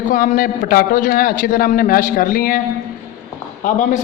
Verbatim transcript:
देखो हमने पोटैटो जो है अच्छी तरह हमने मैश कर लिए हैं। अब हम इस